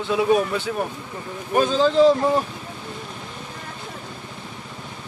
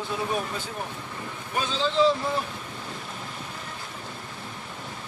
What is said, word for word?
Cosa la gomma, Simone? Cosa la gomma?